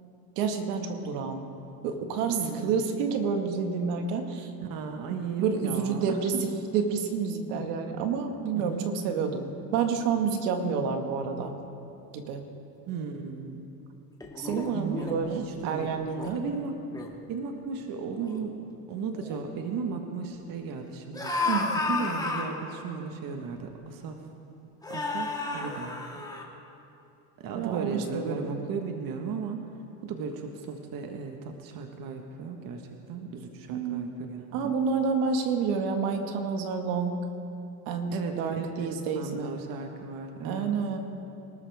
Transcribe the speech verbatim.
Gerçekten çok durağım. Ve o kadar sıkılırsın ki böyle müziği dinlerken. Ha, ay Böyle yok ya. üzücü, depresif, depresif müzikler yani. Ama bilmiyorum, çok seviyordum. Bence şu an müzik yapmıyorlar bu arada gibi. Hmm. Senin Vallahi var mı bilmiyorum. böyle Hiç duymadım. Hatta ergenliğinde? benim ak- benim aklıma şu onun ona da cevap vereyim ama aklıma şey geldi şimdi. Hı. Bilmiyorum, bir arkadaşım bana şey önerdi. Asaf Asaf Aydın. Ya adı Ya böyle onu hiç yazıyor, böyle mi duymadım. okuyor bilmiyorum ama bu da böyle çok soft ve e, tatlı şarkılar yapıyor gerçekten. Üzücü şarkılar yapıyor Aa, genelde. bunlardan ben şey biliyorum ya. My tunnels are long and Evet, dark benim de these days mi? listemde o şarkı var. Evet. Aynen.